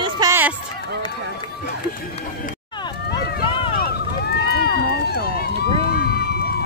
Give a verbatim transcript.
Just passed. Oh, okay. Good job. Good job.